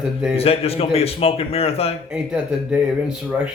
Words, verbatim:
The day, is that just going to be a smoke and mirror thing? Ain't that the day of insurrection?